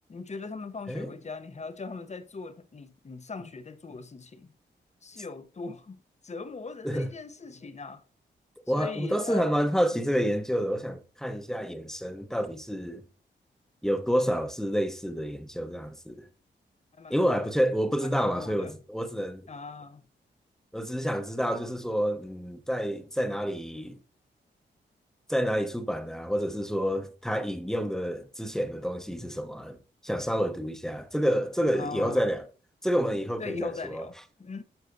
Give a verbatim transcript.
你觉得他们放学回家，你还要叫他们在做你你上学在做的事情，是有多折磨人的一件事情啊！我我倒是还蛮好奇这个研究的，我想看一下衍生到底是有多少是类似的研究这样子，因为我还不确我不知道嘛，所以我我只能啊，我只是想知道，就是说，嗯，在在哪里在哪里出版的啊，或者是说他引用的之前的东西是什么啊，想稍微读一下，这个这个以后再聊，这个我们以后可以再说。嗯。